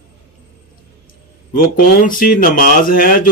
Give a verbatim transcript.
वो कौन सी नमाज है जो